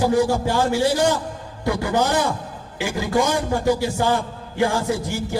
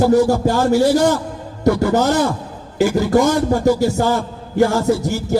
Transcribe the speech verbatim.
लोगों का प्यार मिलेगा तो दोबारा एक रिकॉर्ड मतों के साथ यहां से जीत के